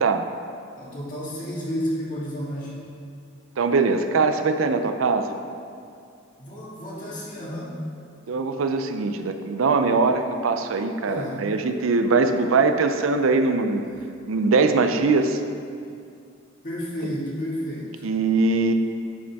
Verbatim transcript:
Tá. No total, seis vezes que ele pode usar magia. Então, beleza. Cara, você vai estar aí na tua casa? Vou, vou até assim, aham. Então eu vou fazer o seguinte, daqui, dá uma meia hora que eu passo aí, cara. Aí a gente vai, vai pensando aí num, em dez magias Perfeito, perfeito. que